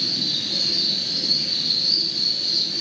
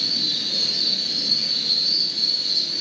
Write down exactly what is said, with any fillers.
(no speech)